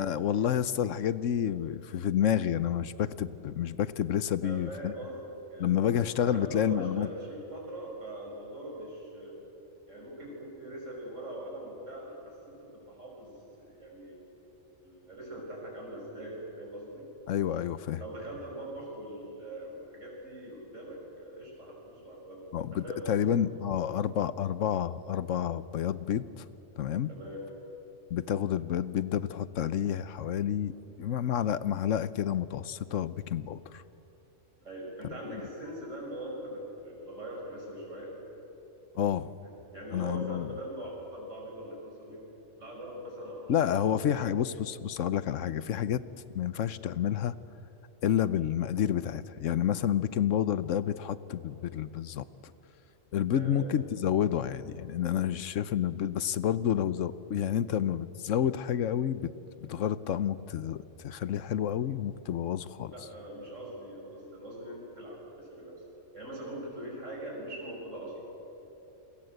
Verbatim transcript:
أه والله يا اسطى الحاجات دي في, في دماغي، انا مش بكتب مش بكتب ريسبي، فاهم؟ لما باجي اشتغل بتلاقي ما المعلومات. اشتغلتش من فترة، فالموضوع مش يعني ممكن يكون في رسبي وورقة وقلم وبتاع، بس انت بتبقى حافظ يعني الرسبي بتاعتك عاملة ازاي، فاهم قصدي؟ ايوه ايوه لو فاهم. دخلت المطبخ وال... والحاجات دي قدامك قشطة، هتدوس وهتودي، أه انت بت- فاهم قصدي؟ تقريبا اه اربع اربع اربع بياض بيض. تمام. تمام. بتاخد البياض بيض ده بتحط عليه حوالي معلقه معلقه كده متوسطه بيكنج باودر. ايوه، انت عندك تمام. السنس ده ان هو انت بت... تغير في الرسبي شوية. اه. يعني اللي انا هو مثلا بدل ما احط اربعة بيض ولا اتناشر بيض، لا اجرب مثلا احط لا، هو في حاجه، بص بص بص اقول لك على حاجه، في حاجات ما ينفعش تعملها الا بالمقادير بتاعتها. يعني مثلا بيكنج باودر ده بيتحط ب- بال- بالظبط. البيض تمام. ممكن تزوده عادي، يعني إن انا مش شايف ان البيض بس برضو لو زو يعني انت لما بتزود حاجه قوي بت... بتغير الطعم، ممكن تز- تخليه حلو قوي وممكن تبوظه خالص. لا، مش قصدي قصدي انا قصدي ان انت تلعب في الريسبي نفسه، يعني مثلا ممكن تضيف حاجه مش موجوده اصلا.